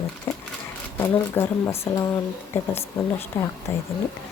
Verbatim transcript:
ಮತ್ತು ನಾನು ಗರಂ ಮಸಾಲ ಒಂದು ಟೇಬಲ್ ಸ್ಪೂನಷ್ಟು ಹಾಕ್ತಾಯಿದ್ದೀನಿ.